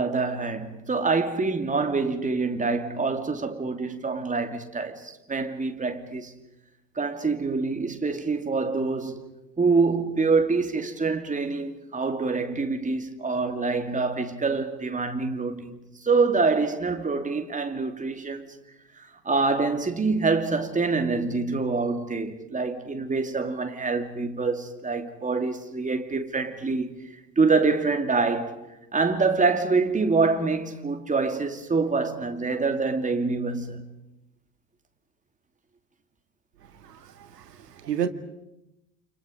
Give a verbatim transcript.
other hand. So I feel non-vegetarian diet also support strong lifestyles when we practice consecutively, especially for those who prioritize strength training, outdoor activities, or like a physical demanding routine. So the additional protein and nutrition uh, density helps sustain energy throughout the like in way someone help people's like bodies react differently to the different diet and the flexibility what makes food choices so personal rather than the universal. Even